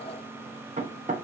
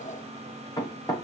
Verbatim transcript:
(no speech)